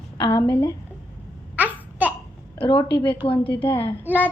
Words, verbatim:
ಆಮೇಲೆ ರೋಟಿ ಬೇಕು ಅಂತಿದ್ದೆ.